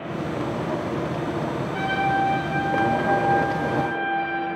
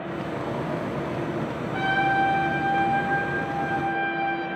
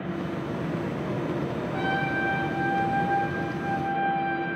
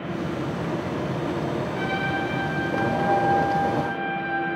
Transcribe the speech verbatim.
(no speech)